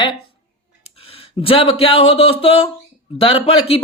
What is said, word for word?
जब क्या हो दोस्तों, दर्पण की